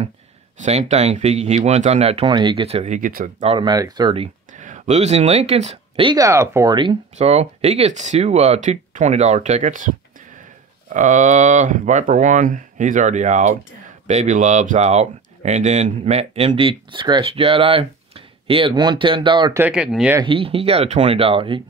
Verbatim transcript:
Same thing. If he, he wins on that twenty, he gets a he gets an automatic thirty. Losing Lincolns, he got a forty, so he gets two uh, two twenty dollar tickets. Uh, Viper one, he's already out. Baby Love's out, and then Matt, M D Scratch Jedi, he had one ten dollar ticket, and yeah, he he got a twenty dollar. He